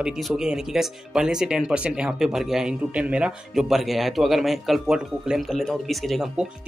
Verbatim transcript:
अभी तीस हो गया, यानी कि गाइस पहले से टेन परसेंट यहाँ पे भर गया है, इंटू टेन मेरा जो बढ़ गया है। तो अगर मैं कल पुट को क्लेम कर लेता हूँ तो बीस की जगह हमको